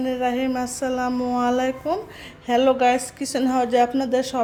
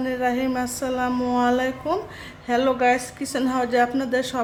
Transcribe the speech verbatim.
রাহিম আসসালামু আলাইকুম। Hello guys, kitchen হাউজে আপনাদের